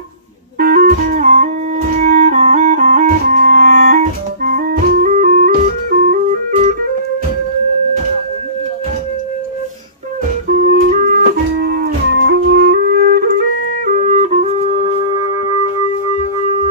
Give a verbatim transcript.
(no speech)